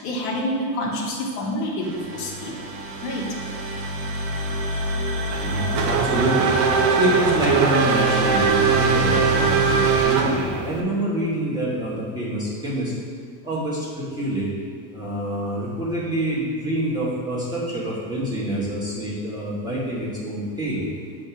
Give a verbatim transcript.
They hadn't even consciously formulated before sleep, right? I remember reading that uh, the famous chemist Auguste Kekulé uh, reportedly dreamed of a structure of benzene as a snake uh, biting its own tail.